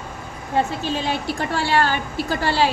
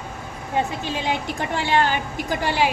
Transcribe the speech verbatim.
असं केलेलं आहे. तिखटवाल्या तिखटवाल्या